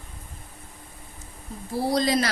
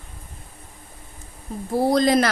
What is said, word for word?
बोलना,